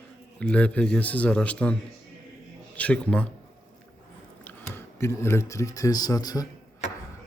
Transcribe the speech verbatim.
L P G'siz araçtan çıkma bir elektrik tesisatı